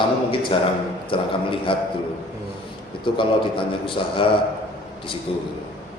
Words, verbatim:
Kamu mungkin jarang jarang melihat dulu. Hmm. Itu kalau ditanya usaha di situ.